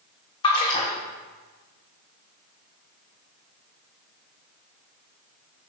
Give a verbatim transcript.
(no speech)